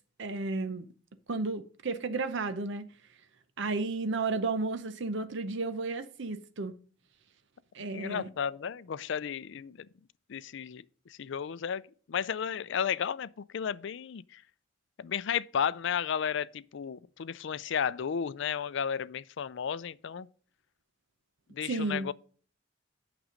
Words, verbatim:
é, quando, porque fica gravado, né? Aí na hora do almoço, assim, do outro dia eu vou e assisto. É, Engraçado, né? Gostar de, desses, desses jogos é. Mas ela é, é legal, né? Porque ele é bem. É bem hypado, né? A galera é tipo. Tudo influenciador, né? Uma galera bem famosa, então. Deixa o sim. negócio.